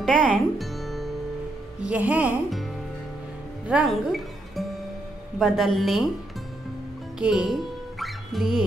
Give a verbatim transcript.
ten यह रंग बदलने के लिए